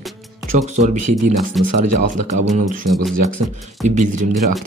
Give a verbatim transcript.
Çok zor bir şey değil aslında. Sadece alttaki abone ol tuşuna basacaksın ve bildirimleri aktif